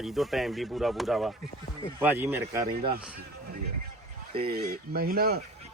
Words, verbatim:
ਜੀ ਤੋਂ ਟਾਈਮ ਵੀ ਪੂਰਾ ਪੂਰਾ ਵਾ ਭਾਜੀ ਮੇਰੇ ਘਰ ਰਹਿੰਦਾ ਤੇ ਮੈਂ ਨਾ